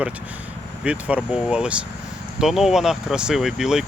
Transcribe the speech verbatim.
відфарбовувались. Тонована, красивий білий